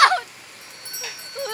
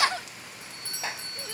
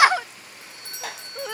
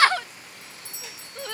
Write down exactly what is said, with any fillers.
(no speech)